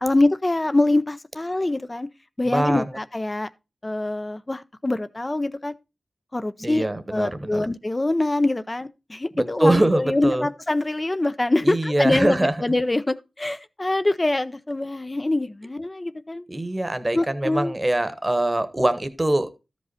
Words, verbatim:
Alamnya tuh kayak melimpah sekali gitu kan. Bayangin loh Banget. Kak kayak, eee, wah aku baru tahu gitu kan, korupsi, Iya, eee, benar benar. triliun-triliunan gitu kan. Itu uang Betul triliunan, betul. ratusan triliun bahkan, Iya. ada yang sampai puluhan triliun. Aduh kayak nggak kebayang ini gimana gitu kan. Iya, andaikan memang Mhm. ya, eee, uang itu